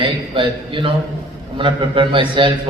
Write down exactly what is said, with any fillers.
But you know, I'm gonna prepare myself for